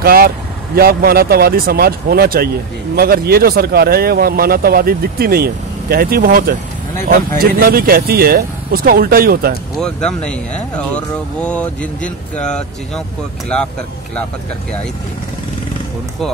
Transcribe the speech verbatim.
Car या मानवतावादी समाज होना चाहिए, मगर ये जो सरकार है ये मानवतावादी दिखती नहीं है, कहती बहुत है और जितना भी कहती है उसका उल्टा ही होता है। वो एकदम नहीं है, और वो जिन जिन चीजों को खिलाफ कर खिलाफत करके आई थी उनको